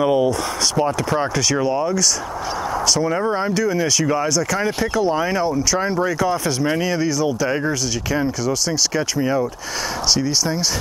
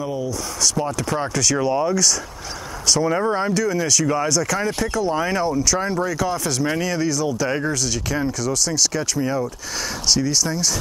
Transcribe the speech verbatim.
little spot to practice your logs. So whenever I'm doing this, you guys, I kind of pick a line out and try and break off as many of these little daggers as you can, because those things sketch me out. See these things?